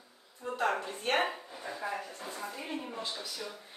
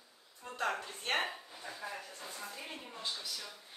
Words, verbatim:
Вот так, друзья. Так, сейчас посмотрели немножко все.